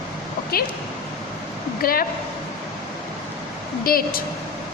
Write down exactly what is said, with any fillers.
Okay, grab date.